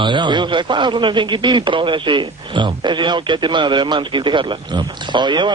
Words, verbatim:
já. Og ég hugsaði, hvað allan fengi bílpróf þessi, þessi ágæti maður ef mann skildi kalla. Já. Og ég var